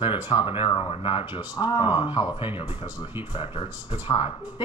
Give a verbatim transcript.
then it's habanero and not just oh. uh, jalapeno because of the heat factor. It's it's hot.